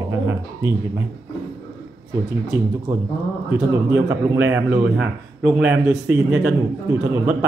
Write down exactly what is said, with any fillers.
นะฮะนี่เห็นไหมสวยจริงๆทุกคนอยู่ถนนเดียวกับโรงแรมเลยฮะโรงแรมเดอะซีนเนี่ยจะอยู่ถนนวัด